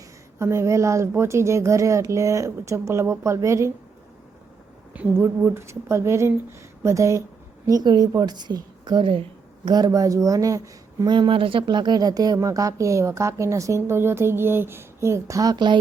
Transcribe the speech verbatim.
અમે વહેલા પહોંચી જાય ઘરે એટલે ચપ્પલ બપ્પલ પહેરી બૂટ બૂટ ચપ્પલ પહેરીને બધાએ નીકળી પડશે ઘરે ઘર બાજુ. અને મેં મારા ચપલા કર્યા તે એમાં કાકી આવ્યા. કાકીના સીન તો જો થઈ ગયા, એક થાક લાગી